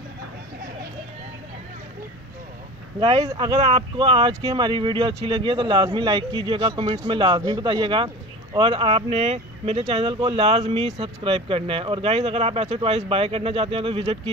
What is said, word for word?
Guys अगर आपको आज की हमारी वीडियो अच्छी लगी है तो लाजमी लाइक कीजिएगा, कमेंट्स में लाजमी बताइएगा और आपने मेरे चैनल को लाजमी सब्सक्राइब करना है। और गाइज़ अगर आप ऐसे टॉयज़ बाय करना चाहते हैं तो विज़िट